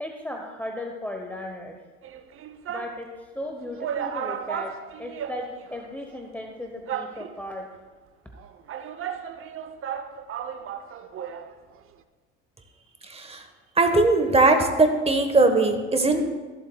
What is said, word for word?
It's a hurdle for learners, but it's so beautiful to look at. It's like every sentence is a piece of art. I think that's the takeaway, isn't